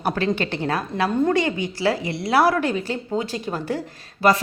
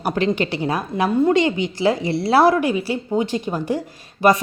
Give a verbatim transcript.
அப்படின்னு கேட்டிங்கன்னா, நம்முடைய வீட்டில் எல்லாருடைய வீட்லேயும் பூஜைக்கு வந்து வச